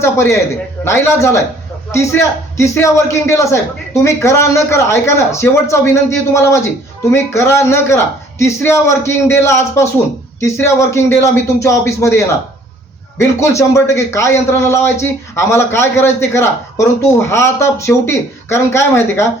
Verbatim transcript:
पर्याय आहे, नाईलाज झालाय. तिसऱ्या तिसऱ्या वर्किंग डेला साहेब तुम्ही करा न करा, ऐका ना, शेवटचा विनंती आहे तुम्हाला माझी, तुम्ही करा न करा, तिसऱ्या वर्किंग डेला आजपासून तिसऱ्या वर्किंग डेला मी तुमच्या ऑफिसमध्ये येणार, बिलकुल शंभर टक्के. काय यंत्रणा लावायची आम्हाला काय करायचं ते करा, परंतु हा आता शेवटी, कारण काय माहिती का,